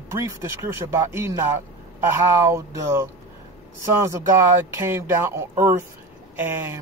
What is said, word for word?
brief description about Enoch, uh, how the sons of God came down on earth and